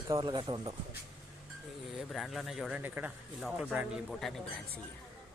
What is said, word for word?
కవర్లు గట్ట ఉండవు. ఏ బ్రాండ్లోనే చూడండి ఇక్కడ ఈ లోకల్ బ్రాండ్, ఈ బొటానీ బ్రాండ్స్ ఇవి.